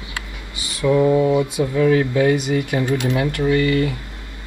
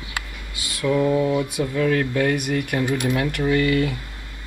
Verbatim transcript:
So it's a very basic and rudimentary